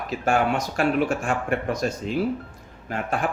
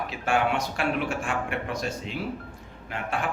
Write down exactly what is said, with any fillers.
Kita masukkan dulu ke tahap pre-processing. Nah, tahap